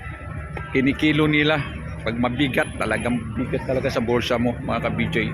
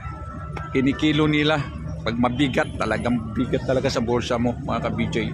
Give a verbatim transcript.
kinikilo nila. Pag mabigat, talagang bigat talaga sa bulsa mo mga ka-B J.